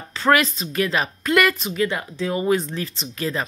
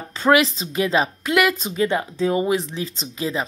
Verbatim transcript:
praise together, play together, they always live together.